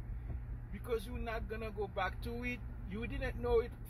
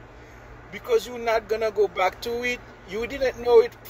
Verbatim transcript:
because you're not gonna go back to it. You didn't know it